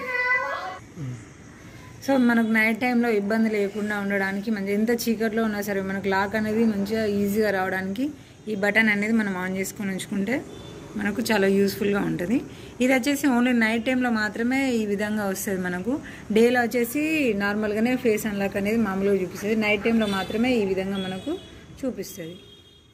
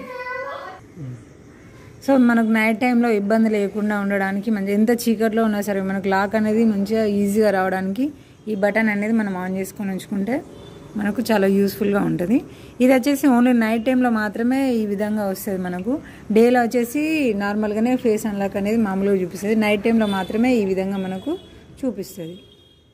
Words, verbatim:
So మనకు night టైంలో ఇబ్బంది లేకుండా ఉండడానికి మంచి ఎంత చీకట్లో ఉన్నా సరే మనకు లాక్ అనేది మంచిగా ఈజీగా రావడానికి ఈ బటన్ అనేది మనం ఆన్ చేసుకొని ఉంచుకుంటే మనకు చాలా యూస్ఫుల్గా ఉంటుంది. ఇది వచ్చేసి ఓన్లీ నైట్ టైంలో మాత్రమే ఈ విధంగా వస్తుంది. మనకు డేలో వచ్చేసి నార్మల్గానే ఫేస్ అన్లాక్ అనేది మామూలుగా చూపిస్తుంది. నైట్ టైంలో మాత్రమే ఈ విధంగా మనకు చూపిస్తుంది.